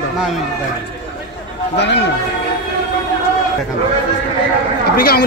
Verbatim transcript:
না আমি জানেন না আপনি কি